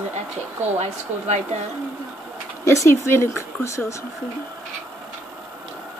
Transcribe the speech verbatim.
Epic goal I scored right there. Let's see if Villain could cross it or something.